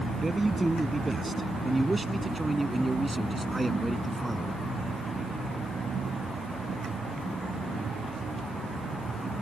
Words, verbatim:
Whatever you do will be best. When you wish me to join you in your researches, I am ready to follow.